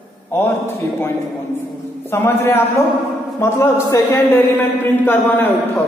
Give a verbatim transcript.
और three point one four. समझ रहे हैं आप लोग? मतलब सेकेंड एलिमेंट प्रिंट करवाना है उठाओ।